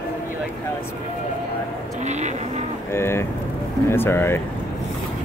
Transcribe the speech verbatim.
You like how I speak a lot. Eh, it's alright.